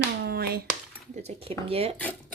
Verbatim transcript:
หน่อยเดี๋ยวจะเค็มเยอะ